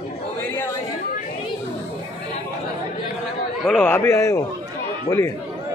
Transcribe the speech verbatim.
बोलो अभी आए हो, बोलिए।